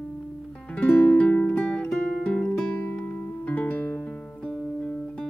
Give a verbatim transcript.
(no speech)